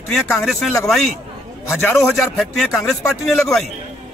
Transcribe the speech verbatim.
फैक्ट्रियां कांग्रेस ने लगवाई, हजारों हजार फैक्ट्रियां कांग्रेस पार्टी ने लगवाई।